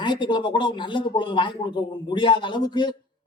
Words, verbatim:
ஞாயிற்றுக்கிழமை கூட ஒரு நல்லது பொழுது வாங்கி கொடுக்க முடியாத அளவுக்கு